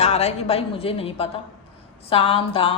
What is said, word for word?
आ रहा है कि भाई मुझे नहीं पता, साम दाम